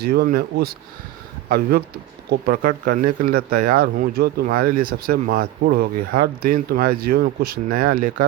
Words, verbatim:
जीवन में उस अभिव्यक्ति को प्रकट करने के लिए तैयार हूँ जो तुम्हारे लिए सबसे महत्वपूर्ण होगी। हर दिन तुम्हारे जीवन में कुछ नया लेकर